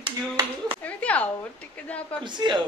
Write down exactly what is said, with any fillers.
you. Everything out. Tika dah apa? Kursi out.